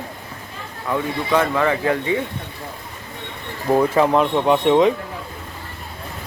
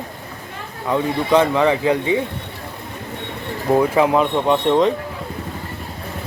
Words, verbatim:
આવડી દુકાન મારા ખ્યાલથી બહુ ઓછા માણસો પાસે હોય.